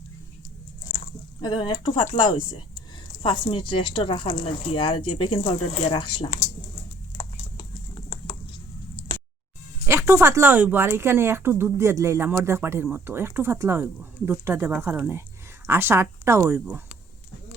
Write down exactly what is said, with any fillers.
দেখুন একটু পাতলা হয়েছে, পাঁচ মিনিট রেস্টও রাখার লাগি আর যে বেকিং পাউডার দিয়ে রাখলাম একটু পাতলা হইব। আর এখানে একটু দুধ দিয়ে দিলাম অর্ধেক পাটির মতো, একটু পাতলা হইব দুধটা দেবার কারণে, আর সারটা হইব।